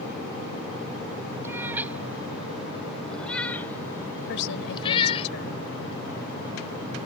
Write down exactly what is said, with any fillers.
Person advance return.